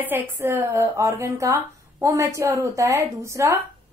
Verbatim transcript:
sex organ का वो mature होता है, दूसरा